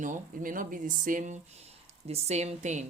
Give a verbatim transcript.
know, it may not be the same the same thing.